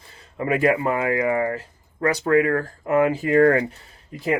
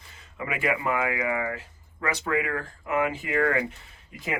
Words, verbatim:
I'm going to get my uh, respirator on here, and you can't